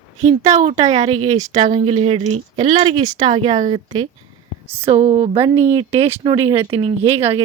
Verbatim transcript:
ಇಂಥ ಊಟ ಯಾರಿಗೆ ಇಷ್ಟ ಆಗಂಗಿಲ್ಲ ಹೇಳ್ರಿ, ಎಲ್ಲರಿಗೂ ಇಷ್ಟ ಆಗೇ ಆಗುತ್ತೆ. ಸೊ ಬನ್ನಿ ಟೇಸ್ಟ್ ನೋಡಿ ಹೇಳ್ತೀನಿ ಹೇಗಾಗೈತೆ